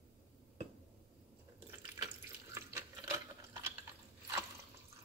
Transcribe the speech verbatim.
(no speech)